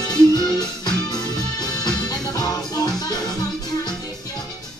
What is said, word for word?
And the ball goes by sometimes it gets